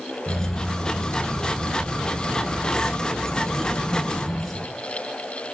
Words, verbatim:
(no speech)